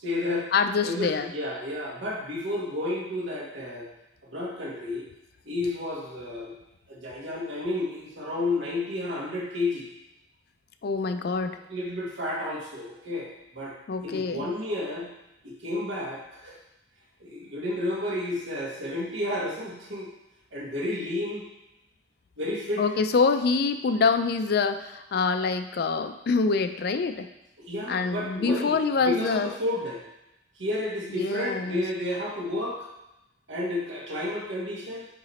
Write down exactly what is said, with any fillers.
Say that are just every, there. yeah, yeah. But before going to that uh, abroad country, he was uh, a giant. I mean, he's around ninety or one hundred kilograms, Oh my god. little bit fat also. Okay, but in Okay. one year he came back. You didn't remember he's uh, seventy or something, and very lean, very fit. Okay, so he put down his uh, uh, like uh, weight, right? Yeah, And but before why? he was Because of the uh, food. Here it is different. They, yes. they have to work and c- climate condition.